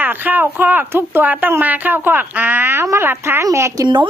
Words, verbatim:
เข้าคอกทุกตัวต้องมาเข้าคอกอ้าวมาหลับทางแม่กินนม